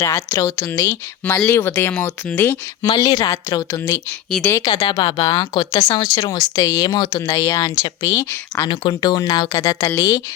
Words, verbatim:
రాత్రి అవుతుంది, మళ్ళీ ఉదయం అవుతుంది, మళ్ళీ రాత్రి అవుతుంది. ఇదే కదా బాబా, కొత్త సంవత్సరం వస్తే ఏమవుతుందయ్యా అని చెప్పి అనుకుంటూ ఉన్నావు కదా తల్లి.